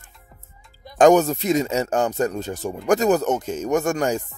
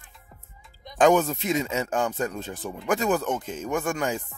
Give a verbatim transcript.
I wasn't feeling um, Saint Lucia so much, but it was okay. It was a nice